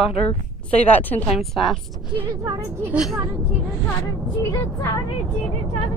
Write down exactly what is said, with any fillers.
Totter. Say that ten times fast. Teeter totter, teeter totter, teeter totter, teeter totter, teeter totter.